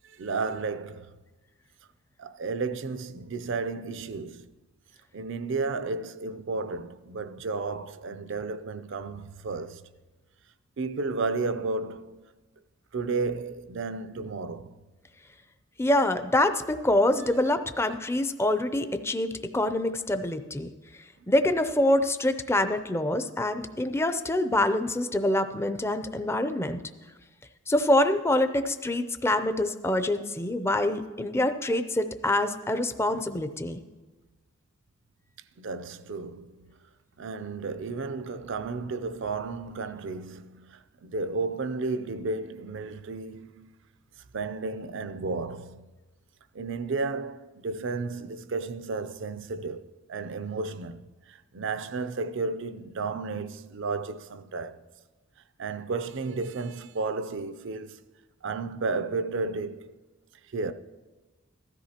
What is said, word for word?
are like elections deciding issues. In India it's important, but jobs and development come first. People worry about today than tomorrow. Yeah, that's because developed countries already achieved economic stability. They can afford strict climate laws, and India still balances development and environment. So, foreign politics treats climate as urgency, while India treats it as a responsibility. That's true. And uh, even c- coming to the foreign countries, they openly debate military spending and wars. In India, defense discussions are sensitive and emotional. National security dominates logic sometimes, and questioning defense policy feels unpatriotic here.